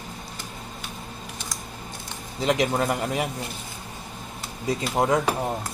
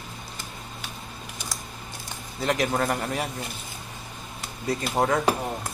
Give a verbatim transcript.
Nilagyan mo na ng ano yan, yung baking powder. Oh.